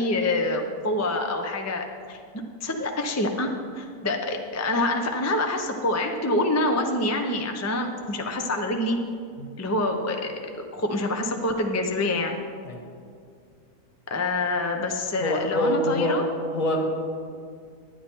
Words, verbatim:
آآ قوة أو حاجة تصدّق actually لأ، ده أنا أنا ف أنا هابقى حاسة بقوة، يعني كنت باقول إن أنا وزني يعني عشان أنا مش هابقى حاسة على رجلي اللي هو آآ خ مش هابقى حاسة بقوة الجاذبية يعني. أيوه. آآ بس هو لو أنا هو هو طايرة هو